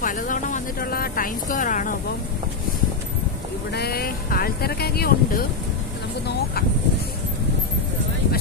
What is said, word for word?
പലതവണ വന്നിട്ടുള്ള time square ആണ്. അപ്പം ഇവിടെ ആൾത്തിരക്കൊക്കെ ഉണ്ട്, നമുക്ക് നോക്കാം.